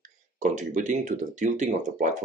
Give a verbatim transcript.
contributing to the tilting of the platform